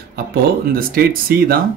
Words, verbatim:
அப்போ இந்த state C தான்